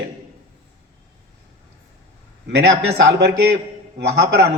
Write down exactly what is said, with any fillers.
मैंने अपने साल भर के वहां पर